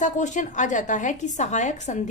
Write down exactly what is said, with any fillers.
question आ जाता है कि सहायक संधि